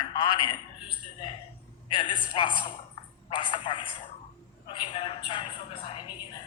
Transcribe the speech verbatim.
on it. Who's the they? Yeah, this is Ross store. Ross department store. Okay, but I'm trying to focus on anything that